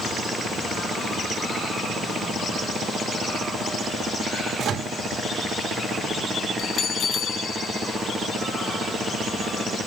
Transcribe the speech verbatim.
(no speech)